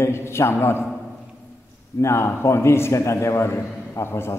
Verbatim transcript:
Ce am luat, ne-a convins că, într-adevăr, a fost